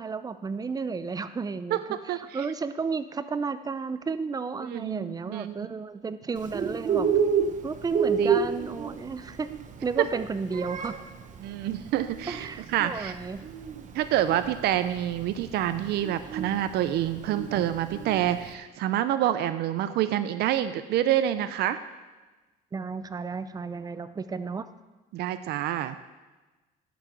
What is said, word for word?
แล้วแบบมันไม่เหนื่อย แล้ว อะไรอย่างเงี้ย คือ เออ ฉันก็มีพัฒนาการขึ้นเนาะ ออืะไรม อย่างเงี้ย แบบ เออ มันเป็นฟีลนั้นเลยแบบ เออ เป็นเหมือนจรกิ ัน โอ๊ย นึกว่าเป็นคนเดียว อืม คโ่อะ ย ถ้าเกิดว่าพี่แต่มีวิธีการที่แบบพัฒนาตัวเองเพิ่มเติมอะ พี่แต่สามารถมาบอกแอม หรือมาคุยกันอีกได้อีก ร เรื่อย ๆ เลยนะคะ ได้ค่ะ ๆ ยังไงเราคุยกันเนาะ ได้จ้ะ